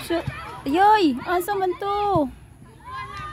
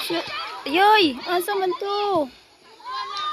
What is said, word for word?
Ayoy, asa man to?